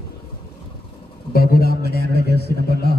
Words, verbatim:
Babu Ram Maniana jersey number nine.